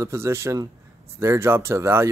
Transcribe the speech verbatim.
the position. It's their job to evaluate